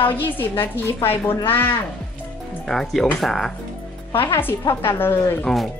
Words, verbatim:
เอายี่สิบนาทีไฟบนล่างกี่องศาหนึ่งร้อยห้าสิบเท่ากันเลย